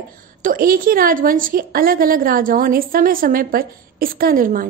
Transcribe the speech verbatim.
तो एक ही राजवंश के अलग अलग राजाओं ने समय समय पर इसका निर्माण